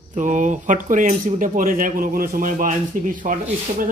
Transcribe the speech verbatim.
তো ফট করে এমসিকিউটা পড়ে যায় কোনো কোনো সময়, বা এমসিকিউ শর্ট স্টেপে